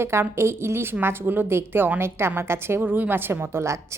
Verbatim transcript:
কারণ এই ইলিশ মাছগুলো দেখতে অনেকটা আমার কাছে রুই মাছের মতো লাগছে।